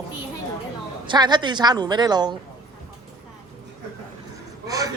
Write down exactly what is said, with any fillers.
ตีให้หนูได้ร้องใช่ถ้าตีช้าหนูไม่ได้ร้อง